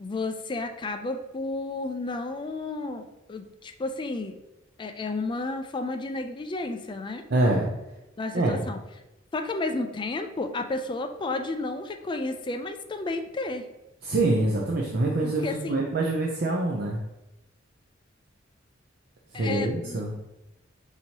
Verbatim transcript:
você acaba por não, tipo assim, é, é uma forma de negligência, né? É, Na é. situação. Só que ao mesmo tempo, a pessoa pode não reconhecer, mas também ter. Sim, exatamente. Não reconhecer o Porque sofrimento, assim, mas vivenciar um, né? Seria é, isso.